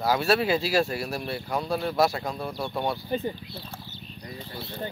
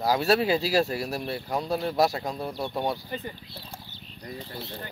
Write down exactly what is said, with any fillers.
আবি যাবি ঠিক আছে, কিন্তু খাওয়ান দানের বাসা খাওয়ান দান তোমার